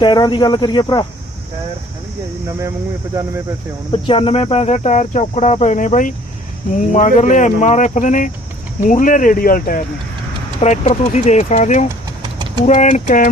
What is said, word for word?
ਟਾਇਰਾਂ ਦੀ ਗੱਲ ਕਰੀਏ ਭਰਾ, ਟਾਇਰ ਖਣਗੇ ਜੀ ਨਵੇਂ ਵਾਂਗੂ ਪਚਾਨਵੇਂ ਪੈਸੇ ਹੋਣ, ਪਚਾਨਵੇਂ ਪੈਸੇ ਟਾਇਰ ਚੌਕੜਾ ਪਏ ਨੇ ਬਾਈ। ਮਗਰਲੇ ਐਮ ਆਰ ਐਫ ਦੇ ਨੇ, ਮੂਰਲੇ ਰੇਡੀਅਲ ਟਾਇਰ ਨੇ। ਟਰੈਕਟਰ ਤੁਸੀਂ ਦੇਖ ਸਕਦੇ ਹੋ ਪੂਰਾ ਐਨ ਕੈਮ